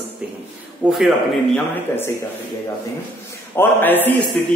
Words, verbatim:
सकते हैं। वो फिर अपने नियम है कैसे कर दिए जाते हैं। और ऐसी स्थिति